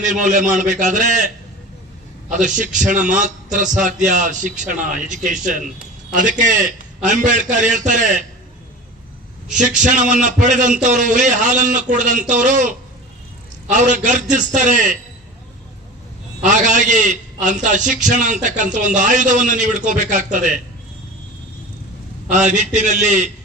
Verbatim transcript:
ನಿರ್ಮೂಲನೆ ಮಾಡಬೇಕಾದ್ರೆ ಅದು ಶಿಕ್ಷಣ ಮಾತ್ರ ಸಾಧ್ಯ. ಶಿಕ್ಷಣ, ಎಜುಕೇಶನ್. ಅದಕ್ಕೆ ಅಂಬೇಡ್ಕರ್ ಹೇಳ್ತಾರೆ, ಶಿಕ್ಷಣವನ್ನ ಪಡೆದಂತವರು, ಹುಲಿ ಹಾಲನ್ನು ಕುಡಿದಂತವರು ಅವರು ಗರ್ಜಿಸ್ತಾರೆ. ಹಾಗಾಗಿ ಅಂತ ಶಿಕ್ಷಣ ಅಂತಕ್ಕಂಥ ಒಂದು ಆಯುಧವನ್ನು ನೀವು ಇಟ್ಕೋಬೇಕಾಗ್ತದೆ. ಆ ನಿಟ್ಟಿನಲ್ಲಿ